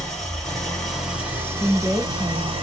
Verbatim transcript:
In their time,